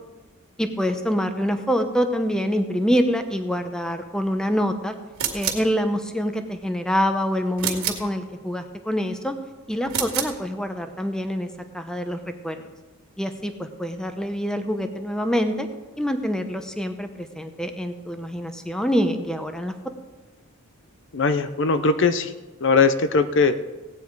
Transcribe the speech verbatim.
Y puedes tomarle una foto también, imprimirla y guardar con una nota, eh, en la emoción que te generaba o el momento con el que jugaste con eso, y la foto la puedes guardar también en esa caja de los recuerdos. Y así, pues, puedes darle vida al juguete nuevamente y mantenerlo siempre presente en tu imaginación y y ahora en la foto. Vaya, bueno, creo que sí. La verdad es que creo que